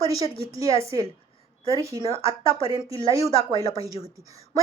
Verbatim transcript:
परिषद घेतली असेल तर हिनं आत्तापर्यंत ती लाईव्ह दाखवायला पाहिजे होती.